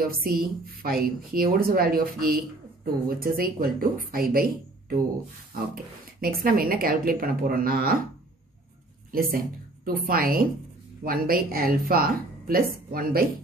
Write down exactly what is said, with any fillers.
of C, five. Here, what is the value of A? two, which is equal to five by two. Okay. Next, we will calculate panna porona. Listen. To find one by alpha plus one by